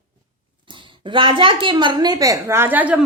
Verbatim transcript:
राजा के मरने पर, राजा जब